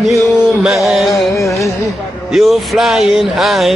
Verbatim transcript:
New man, you're flying high.